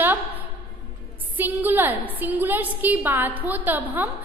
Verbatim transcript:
जब singular singulars की बात हो तब हम